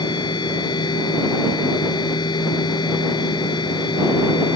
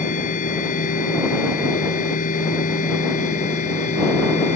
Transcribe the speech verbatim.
(no speech)